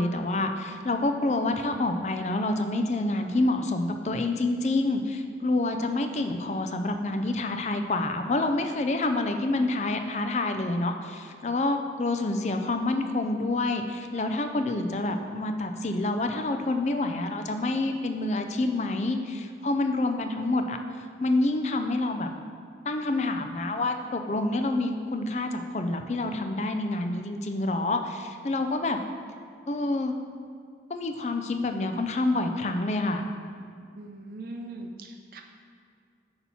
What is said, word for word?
แต่ว่าเราก็กลัวว่าถ้าออกไปแล้วเราจะไม่เจองานที่เหมาะสมกับตัวเองจริงๆกลัวจะไม่เก่งพอสำหรับงานที่ท้าทายกว่าเพราะเราไม่เคยได้ทำอะไรที่มันท้ายท้าทายเลยเนาะแล้วก็กลัวสูญเสียความมั่นคงด้วยแล้วถ้าคนอื่นจะแบบมาตัดสินเราว่าถ้าเราทนไม่ไหวอะเราจะไม่เป็นมืออาชีพไหมพอมันรวมกันทั้งหมดอะมันยิ่งทำให้เราแบบตั้งคำถามนะว่าตกลงเนี่ยเรามีคุณค่าจากผลลัพธ์ที่เราทำได้ในงานนี้จริงๆเหรอเราก็แบบเออ ก็มีความคิดแบบเนี้ยค่อนข้างบ่อยครั้งเลยค่ะอืม